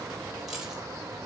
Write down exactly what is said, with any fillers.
(no speech)